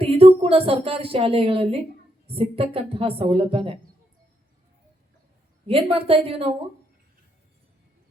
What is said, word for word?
ಇದು ಕೂಡ ಸರ್ಕಾರಿ ಶಾಲೆಗಳಲ್ಲಿ ಸಿಗ್ತಕ್ಕಂತಹ ಸೌಲಭ್ಯನೇ. ಏನು ಮಾಡ್ತಾ ಇದ್ದೀವಿ ನಾವು?